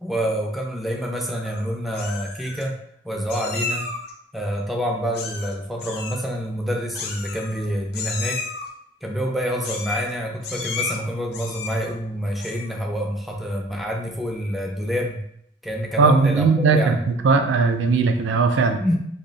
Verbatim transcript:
و- وكانوا الأئمة مثلا يعملوا لنا كيكة ويوزعوها علينا. آه، طبعا بقى الفترة من مثلا المدرس اللي كان بيدينا هناك كان بيقعد بقى يهزر معانا. يعني كنت فاكر مثلا لما كان بيقعد يهزر معايا يقوم شايلني هو حاط- مقعدني فوق الدولاب كأن كان اه، أمن ده العمارة كانت يعني. أجواء آه، جميلة كده، اه فعلا.